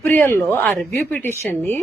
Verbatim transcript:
April లో ఆ review petition ని